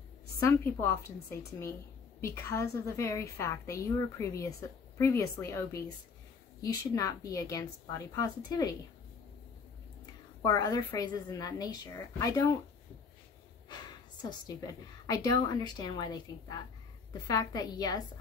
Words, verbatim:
Some people often say to me, because of the very fact that you were previous, previously obese, you should not be against body positivity. Or other phrases in that nature. I don't, so stupid. I don't understand why they think that. The fact that, yes,